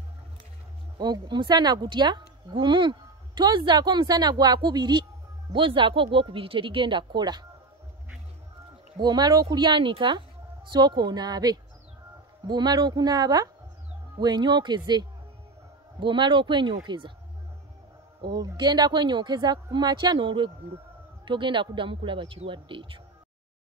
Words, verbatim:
Musana gutya gumu tozaako musana gwa kubiri bozaako gw'okubiri terigenda kukola. Bw'omala okulyanika sooka onaabe. Bw'omala okunaaba wenyookeze. Bw'omala okwenyookeza ogenda kwenyookeza ku makya n'olweggulo togenda kuddamu kulaba kirwadde ekyo.